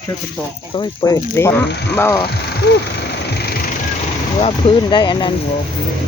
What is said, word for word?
tôiเปิดเด็กบ่ว่าพื้นได้อันนั้น